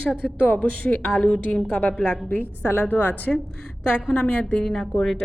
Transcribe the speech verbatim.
সাথে তো অবশ্যই আলু ডিম কাবাব লাগবেই, সালাদও আছে। তো এখন আমি আর দেরি না করে